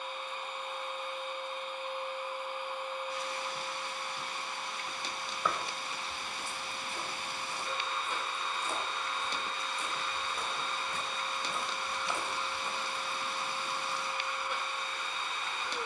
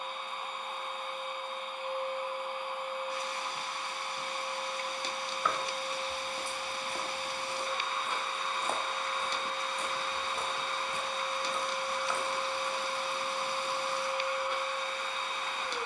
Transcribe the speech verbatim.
(no speech)